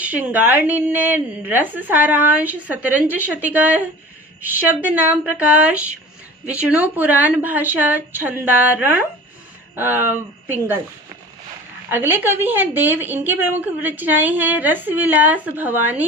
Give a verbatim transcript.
श्रृंगार निर्णय, रस सारांश, शतरंज शतिका, शब्द नाम प्रकाश, विष्णु पुराण भाषा, छंदारण पिंगल। अगले कवि हैं देव। इनकी प्रमुख रचनाएं हैं रस विलास, भवानी